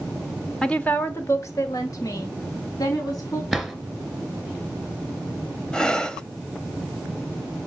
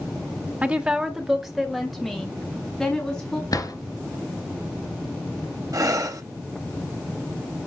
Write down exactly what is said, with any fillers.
I devoured the books they lent me. Then it was full.